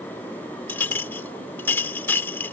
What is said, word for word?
(no speech)